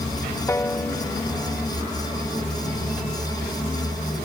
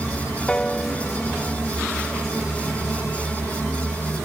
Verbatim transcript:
(no speech)